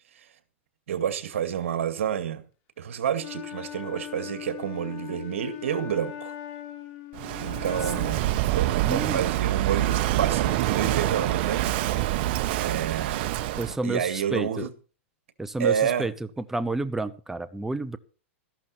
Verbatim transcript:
Eu gosto de fazer uma lasanha. Eu faço vários tipos, mas tem uma que eu gosto de fazer que é com molho de vermelho e o branco. Então, para fazer o molho você passa por dois grãos, né? É, Eu sou e meio aí eu não suspeito. uso. Eu sou meio É, suspeito comprar molho branco, cara. Molho branco.